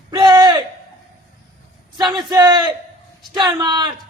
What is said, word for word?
Break! Seven say, stand march!